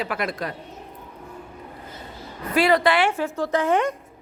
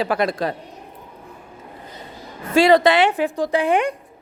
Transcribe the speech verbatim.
पकड़कर। फिर होता है फिफ्थ होता है